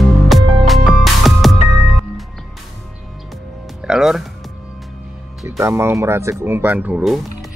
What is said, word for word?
Ya lur, kita mau meracik umpan dulu.